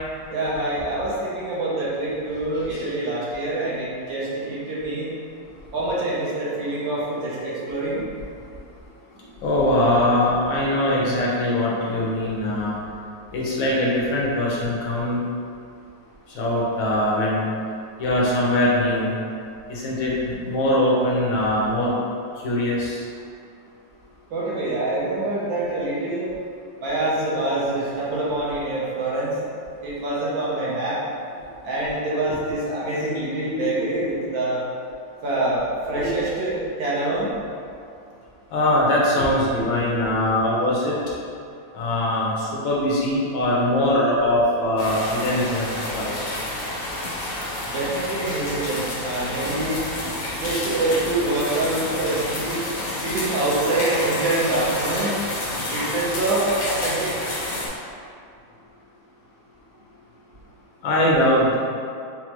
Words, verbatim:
Yeah, I, I was thinking about that trip to Italy last year, and it just hit me how much I miss that feeling of just exploring. Oh, uh, I know exactly what you mean. Uh, it's like a different person comes out uh, when you're somewhere new, isn't it? More open, uh, more curious. Totally, I remember that a little bias was stumbled upon in a Florence. It wasn't on my map, and there was this amazing little bakery with the f- freshest cannelloni. Ah, that sounds divine. Uh, was it uh, super busy or more of uh, indulgent choice? Definitely indulgent. Uh, maybe just a few local uh, seats seats outside enjoying the afternoon. It felt so authentic. I loved